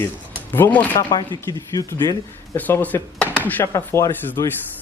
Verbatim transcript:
Vou mostrar a parte aqui de filtro dele. É só você puxar para fora esses dois